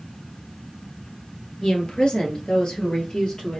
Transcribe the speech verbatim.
He imprisoned those who refused to